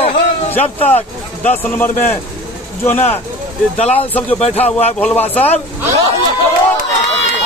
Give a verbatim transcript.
जब तक दस नंबर में जो ना दलाल सब जो बैठा हुआ है भोलवा सब